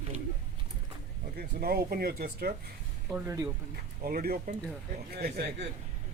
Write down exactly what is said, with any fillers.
Okay, so now open your chest strap. Already open. Already open? Yeah. Okay. Very good.